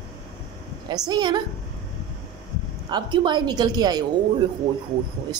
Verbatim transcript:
ऐसे ही है ना? आप क्यों बाहर निकल के आए? ओए होए होए,